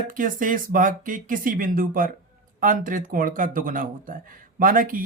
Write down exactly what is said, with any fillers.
के शेष भाग के किसी बिंदु पर अंतरित कोण का दुगुना होता है। माना कि